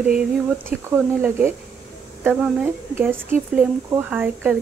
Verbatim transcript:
gravy वो thick होने लगे तब हमें गैस की फ्लेम को हाई कर